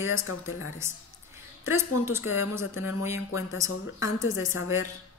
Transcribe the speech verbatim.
medidas cautelares. Tres puntos que debemos de tener muy en cuenta sobre, antes de saber